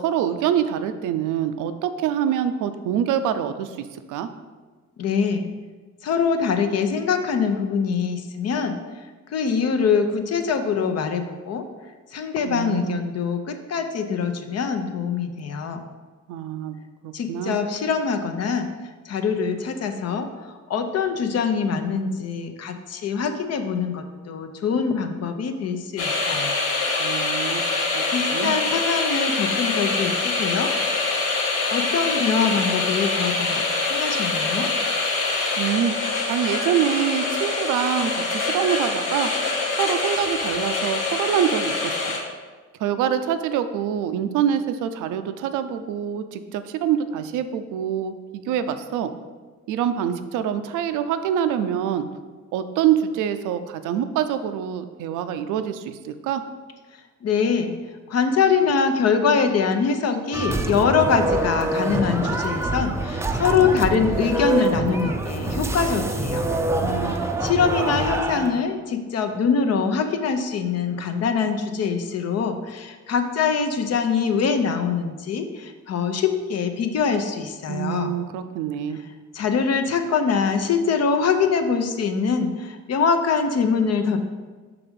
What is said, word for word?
서로 의견이 다를 때는 어떻게 하면 더 좋은 결과를 얻을 수 있을까? 네, 서로 다르게 생각하는 부분이 있으면 그 이유를 구체적으로 말해보고 상대방 어, 의견도 끝까지 들어주면 도움이 돼요. 아, 그렇구나. 직접 실험하거나 자료를 찾아서 어떤 주장이 맞는지 같이 확인해 보는 것도 좋은 방법이 될 수 있어요. 어, 그렇지. 비슷한 상황을 겪은 적이 있으세요? 어떤 대화 방법을 더 편하셨나요? 음, 아니, 예전에 친구랑 같이 실험을 하다가 서로 생각이 달라서 토론한 적이 있었어. 결과를 찾으려고 인터넷에서 자료도 찾아보고 직접 실험도 다시 해보고 비교해 봤어. 이런 방식처럼 차이를 확인하려면 어떤 주제에서 가장 효과적으로 대화가 이루어질 수 있을까? 네, 관찰이나 결과에 대한 해석이 여러 가지가 가능한 주제에선 서로 다른 의견을 나누는 게 효과적이에요. 실험이나 현상을 직접 눈으로 확인할 수 있는 간단한 주제일수록 각자의 주장이 왜 나오는지 더 쉽게 비교할 수 있어요. 음, 그렇겠네. 자료를 찾거나 실제로 확인해 볼 수 있는 명확한 질문을